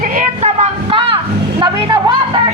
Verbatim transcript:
Si Ita Mangka na winawater